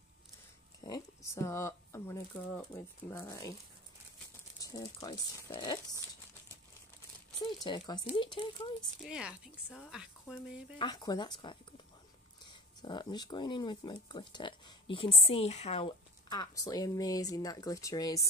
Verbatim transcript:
Okay, so I'm going to go with my turquoise first. Is it turquoise? Is it turquoise? Yeah, I think so. Aqua, maybe. Aqua, that's quite a good one. So I'm just going in with my glitter. You can see how absolutely amazing that glitter is.